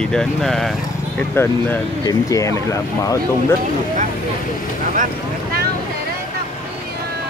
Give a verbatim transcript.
Đến cái tên tiệm chè này là mở Tôn Đích.